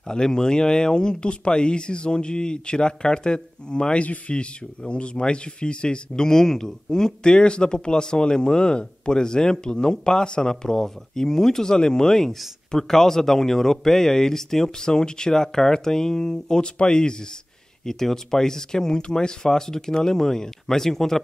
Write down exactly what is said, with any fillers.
A Alemanha é um dos países onde tirar carta é mais difícil, é um dos mais difíceis do mundo. Um terço da população alemã, por exemplo, não passa na prova. E muitos alemães, por causa da União Europeia, eles têm a opção de tirar a carta em outros países. E tem outros países que é muito mais fácil do que na Alemanha. Mas em contrapartida,